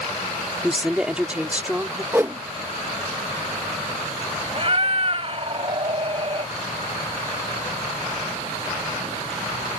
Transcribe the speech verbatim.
Lucinda entertained strong hope.